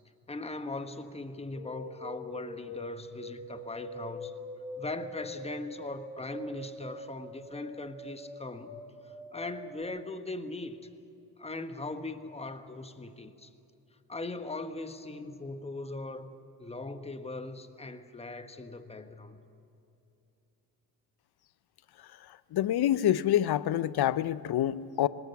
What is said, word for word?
And I'm also thinking about how world leaders visit the White House. When presidents or prime minister from different countries come, and where do they meet? And how big are those meetings? I have always seen photos or long tables and flags in the background. The meetings usually happen in the cabinet room or